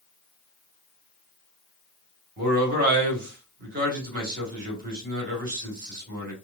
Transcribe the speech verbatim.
Moreover, I have regarded myself as your prisoner ever since this morning.